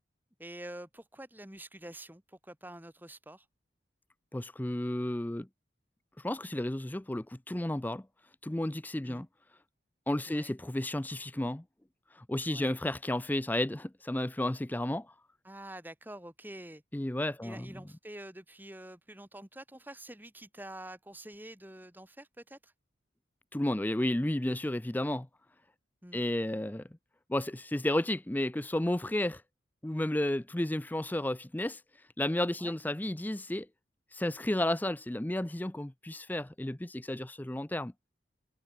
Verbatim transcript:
Et heu, pourquoi de la musculation? Pourquoi pas un autre sport? Parce que je pense que c'est les réseaux sociaux pour le coup, tout le monde en parle, tout le monde dit que c'est Mmh. bien. On le sait, c'est Ouais. prouvé scientifiquement. Aussi, j'ai un Ouais. frère qui en fait, ça aide, ça m'a influencé clairement. Ah d'accord, OK. Il Et ouais, enfin il en fait, heu, depuis, heu, plus longtemps que toi, ton frère? C'est lui qui t'a conseillé de d'en faire peut-être? Tout le monde, oui, oui, lui bien sûr évidemment Mmh. et heu, bon c'est c'est stéréotype, mais que ce soit mon frère ou même le tous les influenceurs, heu, fitness, la meilleure décision Ouais. de sa vie, ils disent, c'est s'inscrire à la salle. C'est la meilleure décision qu'on puisse faire et le but, c'est que ça dure sur le long terme.